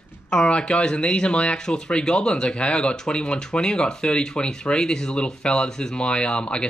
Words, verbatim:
Alright guys, and these are my actual three goblins, okay? I got twenty-one twenty, I got thirty twenty-three. This is a little fella, this is my, um, I guess,